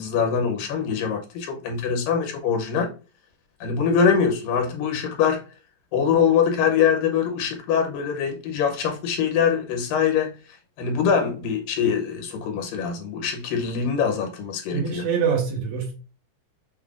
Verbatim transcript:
yıldızlardan oluşan gece vakti. Çok enteresan ve çok orijinal. Hani bunu göremiyorsun. Artı bu ışıklar olur olmadık her yerde böyle ışıklar, böyle renkli, cafcaflı şeyler vesaire. Hani bu da bir şeye sokulması lazım. Bu ışık kirliliğinin de azaltılması gerekiyor. Şey rahatsız ediyor.